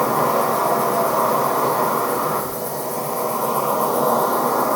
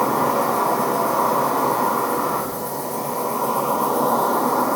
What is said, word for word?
(no speech)